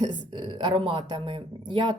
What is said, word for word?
з ароматами. Я